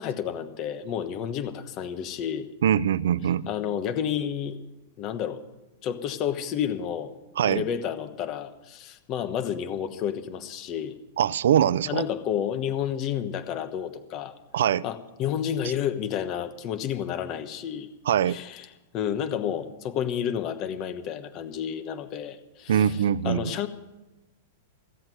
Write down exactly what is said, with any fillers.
タイとかなんてもう日本人もたくさんいるし、うん、うん、うん、うん。あの、逆に、なんだろう、ちょっとしたオフィスビルのエレはい。ベーター乗ったら、まあ、まず日本語聞こえてきますし、あ、そうなんですあなんか。かこう、日本人だからどうとか、はい。あ、日本人がいるみたいな気持ちにもならないし、はい。うん、なんかもうそこにいるのが当たり前みたいな感じなので、うん、うん、うあの、ん。上